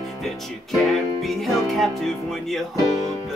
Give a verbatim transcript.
that you can't be held captive when you hold the